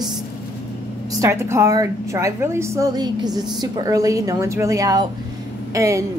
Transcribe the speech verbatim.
start the car, drive really slowly because it's super early, no one's really out, and